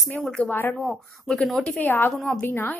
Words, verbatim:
உங்களுக்கு வரணும், உங்களுக்கு நோட்டிஃபை ஆகணும் அப்படின்னா